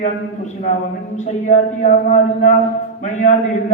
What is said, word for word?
أنفسنا ومن سيئات أعمالنا من يهده